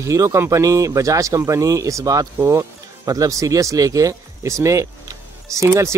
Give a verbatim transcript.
hero company, Bajaj company इस बात को मतलब सीरियस लेके इसमें सिंगल